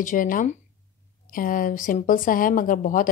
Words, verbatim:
जो है ना सिंपल सा है मगर बहुत